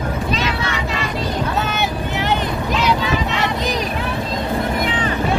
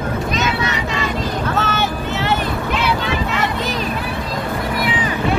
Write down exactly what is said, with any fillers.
जय माता दी। आवाज नहीं आई। जय माता दी।